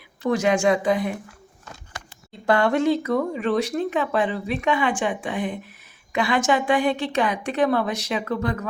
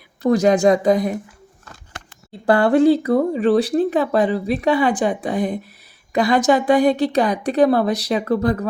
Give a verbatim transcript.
पूजा जाता है। दीपावली को रोशनी का पर्व भी कहा जाता है। कहा जाता है कि कार्तिक अमावस्या को भगवान